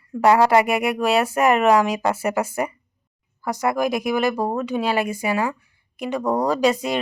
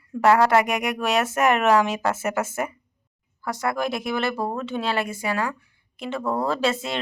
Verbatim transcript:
বাহঁত আগে আগে গৈ আছে আৰু আমি পাছে পাছে। সঁচাকৈ দেখিবলৈ বহুত ধুনীয়া লাগিছে ন? কিন্তু বহুত বেছি